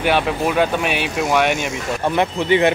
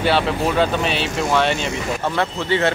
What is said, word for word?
यहाँ पे बोल रहा था मैं यहीं पे हूँ, आया नहीं अभी तक। अब मैं खुद ही घर